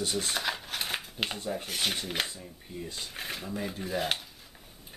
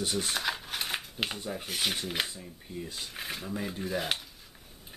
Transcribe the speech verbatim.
This is this is actually essentially the same piece. I may do that.